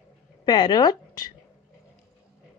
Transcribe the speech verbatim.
parrot,